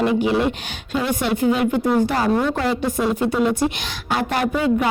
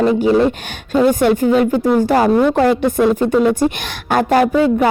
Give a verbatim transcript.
গেলে সবাই সেলফি বেলফি তুলতো, আমিও কয়েকটা সেলফি তুলেছি। আর তারপরে